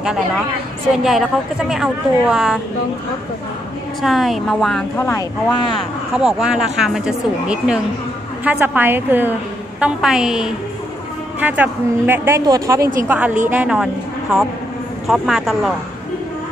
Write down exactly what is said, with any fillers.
กันแหละเนาะส่วนใหญ่แล้วเขาก็จะไม่เอาตัวใช่มาวางเท่าไหร่เพราะว่าเขาบอกว่าราคามันจะสูงนิดนึงถ้าจะไปก็คือต้องไปถ้าจะได้ตัวท็อปจริงๆก็อลิแน่นอนท็อปท็อปมาตลอด